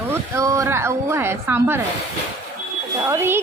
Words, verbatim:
और वो है सांभर है। और ये